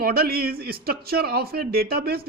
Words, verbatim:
model is structure of a database